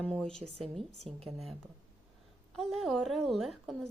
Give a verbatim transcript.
прямуючи самісіньке небо. Але орел легко